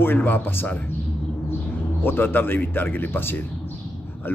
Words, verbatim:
vuelva a pasar, o tratar de evitar que le pase